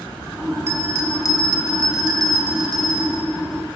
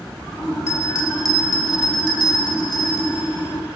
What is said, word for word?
(no speech)